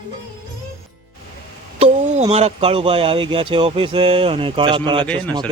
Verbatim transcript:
તો અમારા કાળુભાઈ આવી ગયા છે ઓફિસે અને કાળા કાળા ચશ્મા